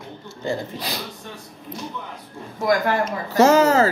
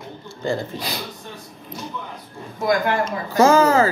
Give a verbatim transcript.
Pera, filho. Boy, if I had more. Card!